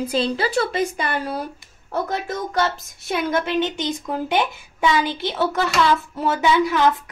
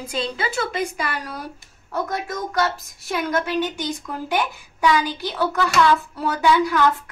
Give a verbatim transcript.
ఏంటో చూపిస్తాను. ఒక టూ కప్స్ శనగపిండి తీసుకుంటే దానికి ఒక హాఫ్ మోర్ దాన్ హాఫ్